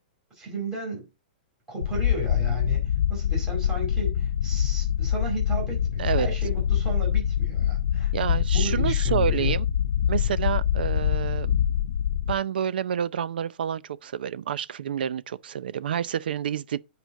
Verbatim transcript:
filmden koparıyor ya. Yani nasıl desem, sanki s- sana hitap etmiyor. Her Evet. şey mutlu sonla bitmiyor ya. Ya Bunu bir şunu düşündürüyor. söyleyeyim. Mesela eee, ben böyle melodramları falan çok severim. Aşk filmlerini çok severim. Her seferinde izleyip